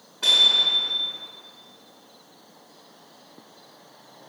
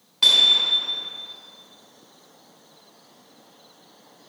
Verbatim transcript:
(no speech)